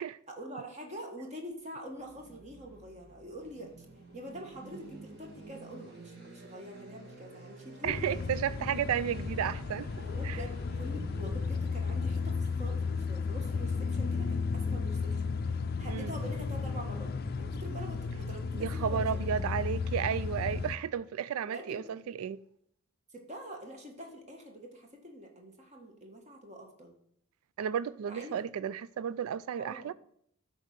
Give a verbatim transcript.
اقول له على حاجه وتاني ساعه اقول له لا خلاص الغيها ونغيرها، يقول لي يا مدام حضرتك انت اخترتي كذا، اقول له معلش معلش غيرها نعمل كذا هنمشي فيه. اكتشفت حاجة تانية جديدة احسن. وبجد كل والله بجد كان عندي حته في الصاله في في نص الريسبشن كده كانت اسمها الريسبشن، هديتها مم. وبنيتها ثلاث اربع مرات من كتر ما انا كنت كنت يا بتكسف اقول خبر ابيض لها. عليكي، ايوه ايوه. طب وفي الاخر عملتي ايه؟ بجد وصلتي لايه؟ سبتها، لا شلتها في الاخر بجد، حسيت ان المساحه الواسعه تبقى افضل. انا برضو كنت مع لسه ان هقولك كده، انا حاسه برضو الاوسع يبقى اه احلى.